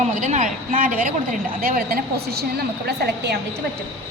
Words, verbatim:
മുതൽ നാല് നാല് വരെ കൊടുത്തിട്ടുണ്ട്. അതേപോലെ തന്നെ പൊസിഷനും നമുക്കിവിടെ സെലക്ട് ചെയ്യാൻ വേണ്ടിയിട്ട് പറ്റും.